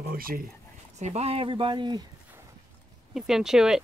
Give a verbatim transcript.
Moshi. Say bye, everybody. He's gonna chew it.